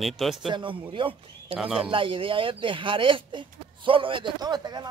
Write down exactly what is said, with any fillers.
Este? Se nos murió. Entonces ah, no. La idea es dejar este, solo es de todo este ganado.